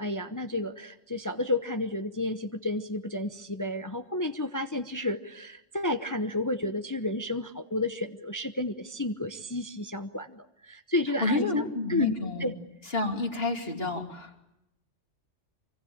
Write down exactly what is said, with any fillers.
哎呀，那这个就小的时候看就觉得经验稀不珍惜就不珍惜呗，然后后面就发现其实再看的时候会觉得，其实人生好多的选择是跟你的性格息息相关的。所以这个我是那案子像嗯，对。种像一开始叫